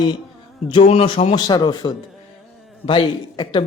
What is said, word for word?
যৌন সমস্যার ওষুধ। ভাই একটা